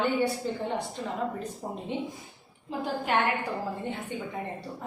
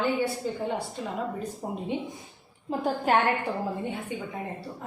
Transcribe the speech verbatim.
ಈಗ ಎಷ್ಟು ಬೇಕಲ್ಲ ಅಷ್ಟು ನಾನು ಬಿಡಿಸ್ಕೊಂಡಿನಿ. ಮತ್ತು ಕ್ಯಾರೆಟ್ ತೊಗೊಂಬಂದಿನಿ, ಹಸಿ ಬಟಾಣಿ ಅಂತೂ